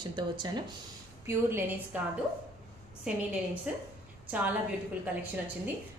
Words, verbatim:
తో వచ్చాను. Pure linens కాదు, సెమీ లెనిన్స్. చాలా బ్యూటిఫుల్ కలెక్షన్ వచ్చింది.